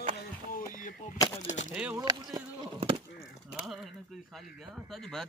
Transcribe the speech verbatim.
એ ઓળો બુટે તો હા એને કોઈ ખાલી ગયા સાજી ભાત